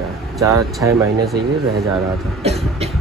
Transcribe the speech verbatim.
चार छः महीने से ये रह जा रहा था।